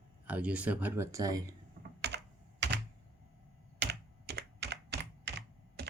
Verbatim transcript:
เอา user พัดปัจจัย